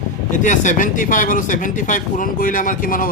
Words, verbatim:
এতিয়া seventy five আৰু seventy five পূৰণ কৰিলে আমাৰ কিমান হ'ব?